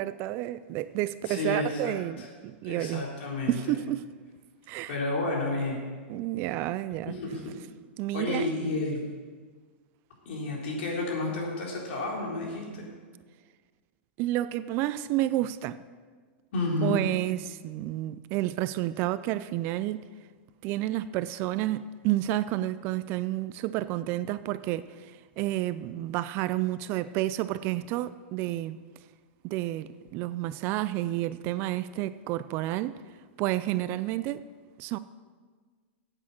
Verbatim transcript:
libertad de, de- de Sí, expresarte exact- y, y oye, exactamente. Pero bueno, bien. ya, ya. Oye, Mira, ¿y, y a ti qué es lo que más te gusta de ese trabajo? ¿No me dijiste? lo que más me gusta, Ujú. pues mm, el resultado que al final tienen las personas, ¿sabes? Cuando, cuando están súper contentas porque eh, bajaron mucho de peso, porque esto de, de los masajes y el tema este corporal, pues generalmente son